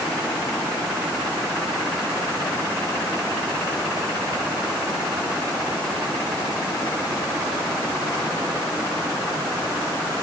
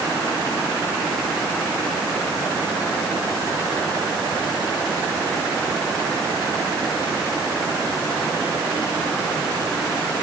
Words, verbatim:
(no speech)